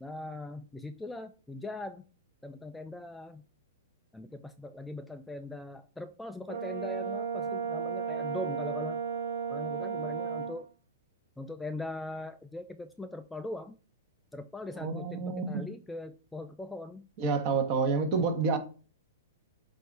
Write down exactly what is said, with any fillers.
Nah, disitulah hujan, kita betang tenda. Nah, kita pas lagi betang tenda, terpal sebuah tenda yang apa sih namanya kayak dom kalau kalau orang itu kan sebenarnya untuk untuk tenda itu ya kita cuma terpal doang. Terpal disangkutin pakai Oh, tali ke pohon ke pohon. ya tahu-tahu yang itu buat di